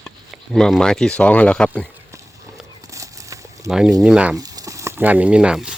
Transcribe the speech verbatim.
มาไม้ที่สองแล้วครับไม้นี้มีน้ำงานนี้มีน้ำ